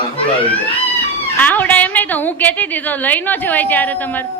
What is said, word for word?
આહુડા એમ નહીં તો હું કહેતી હતી તો લઈ ન જવાય ત્યારે તમારે